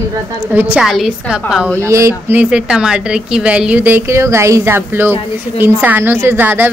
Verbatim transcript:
अभी चालीस का पाव। ये इतने से टमाटर की वैल्यू देख रहे हो गाइस आप लोग, इंसानों से ज्यादा